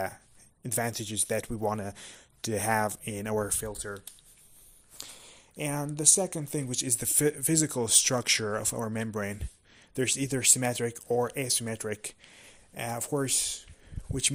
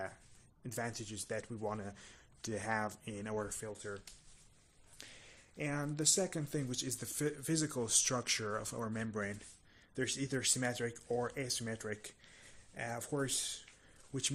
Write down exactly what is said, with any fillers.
advantages that we want to have in our filter. And the second thing, which is the physical structure of our membrane. There's either symmetric or asymmetric, uh, of course, which